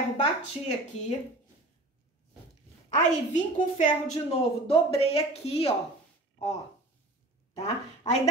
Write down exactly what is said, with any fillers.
Bati aqui. Aí, vim com ferro de novo, dobrei aqui, ó. Ó. Tá? Aí,